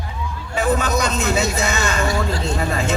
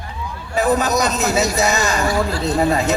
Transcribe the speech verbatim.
โอ้มาปันนี่นะจ้าโอ้ดีๆนั่นแหละ